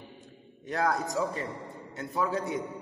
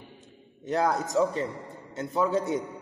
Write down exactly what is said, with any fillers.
Yeah, it's okay. And forget it.